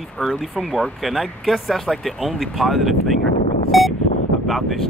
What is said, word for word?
early from work, and I guess that's like the only positive thing I can really say about this